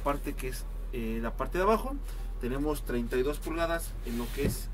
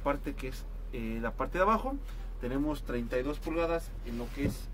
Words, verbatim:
parte que es eh, la parte de abajo. Tenemos treinta y dos pulgadas en lo que es